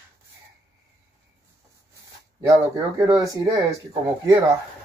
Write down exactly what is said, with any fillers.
Ya, lo que yo quiero decir es que como quiera,